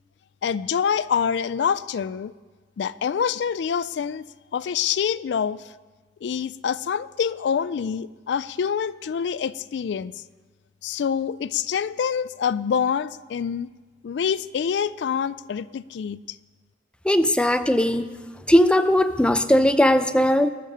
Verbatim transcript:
A joy or a laughter, the emotional reassurance of a shared laugh is a something only a human truly experience. So it strengthens a bonds in ways A I can't replicate. Exactly. Think about nostalgia as well.